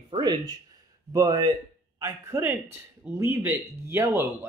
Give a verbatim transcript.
fridge, but I couldn't leave it yellow like